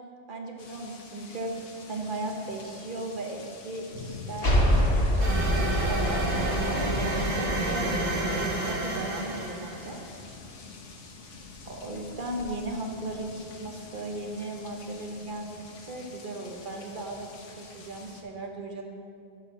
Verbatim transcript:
Panjang jika anwaya pesio baik o yüzden yeni hatları bulması, yeni maddelerin gelmesi güzel olur. Ben de daha çok yapacağım şeyler duyacağım.